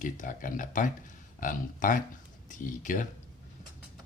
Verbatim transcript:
kita akan dapat empat, tiga,